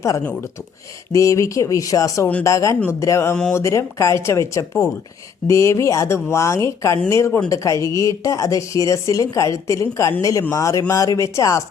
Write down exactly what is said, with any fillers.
പറഞ്ഞു കൊടുത്തു. ദേവിക്ക് വിശ്വാസം ഉണ്ടാകാൻ മുദ്ര മോതിരം കാഴ്ചവെച്ചപ്പോൾ ദേവി അത് വാങ്ങി കണ്ണീർ കൊണ്ട് കഴുകിയിട്ട് അത് ശിരസിലും കഴുത്തിലും കണ്ണിലും മാറി മാറി വെച്ച്